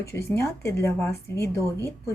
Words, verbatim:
Хочу зняти для вас відео-відповідь